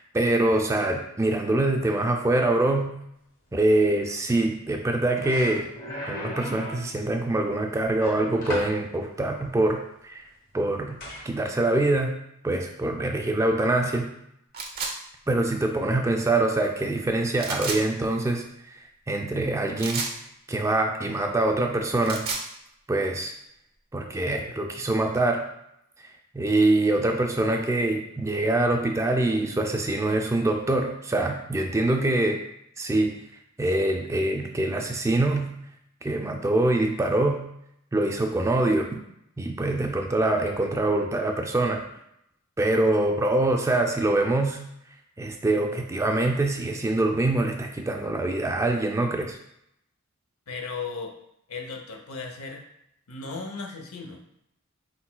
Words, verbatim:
Pero, o sea, mirándolo desde más afuera, bro, eh, sí, es verdad que algunas personas que se sientan como alguna carga o algo pueden optar por, por quitarse la vida, pues por elegir la eutanasia. Pero si te pones a pensar, o sea, ¿qué diferencia habría entonces entre alguien que va y mata a otra persona, pues porque lo quiso matar, y otra persona que llega al hospital y su asesino es un doctor? O sea, yo entiendo que sí, el, el- que el asesino que mató y disparó lo hizo con odio y pues de pronto la, en contra de la voluntad de la persona. Pero, bro, o sea, si lo vemos este, objetivamente, sigue siendo lo mismo, le estás quitando la vida a alguien, ¿no crees? Pero el doctor puede ser no un asesino,